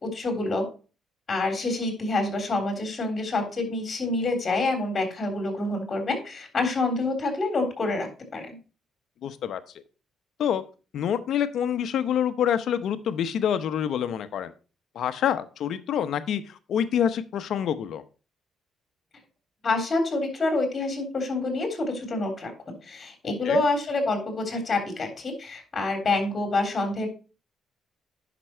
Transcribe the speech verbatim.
উৎসগুলো আর শেষে ইতিহাস বা সমাজের সঙ্গে সবচেয়ে বেশি মিলে যায় এমন ব্যাখ্যাগুলো গ্রহণ করবেন। আর সন্দেহ থাকলে নোট করে রাখতে পারেন। বুঝতে পারছি। তো নোট নিলে কোন বিষয়গুলোর উপরে আসলে গুরুত্ব বেশি দেওয়া জরুরি বলে মনে করেন? ভাষা, চরিত্র নাকি ঐতিহাসিক প্রসঙ্গগুলো? ভাষা, চরিত্র আর ঐতিহাসিক প্রসঙ্গ নিয়ে ছোট, ছোট নোট রাখুন। এগুলো ওকে। আসলে গল্প বোঝার চাবিকাঠি। আর ব্যঙ্গ বা সন্দেহের